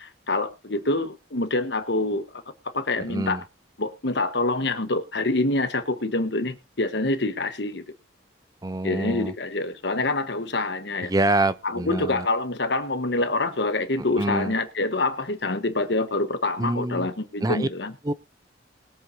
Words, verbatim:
Kalau begitu kemudian aku, apa apa, kayak Mhm. minta bo minta tolongnya untuk hari ini aja aku pinjam untuk ini, biasanya dikasih gitu. Biasanya Oh. dikasih, soalnya kan ada usahanya ya. Iya, Aku pun juga bener. kalau misalkan mau menilai orang juga kayak gitu, Mhm. usahanya dia itu apa sih, jangan tiba-tiba baru pertama kok udah Mmm, langsung nah pinjam gitu kan. itu.